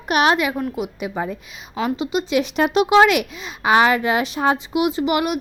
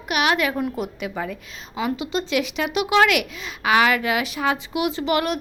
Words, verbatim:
কাজ এখন করতে পারে, অন্তত চেষ্টা তো করে। আর সাজগোজ বলো